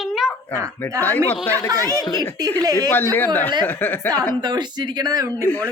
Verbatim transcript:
മിഠായി മൊത്തമായിട്ട് കഴിച്ചു. സന്തോഷിച്ചിരിക്കണത് ഉണ്ണിമോള്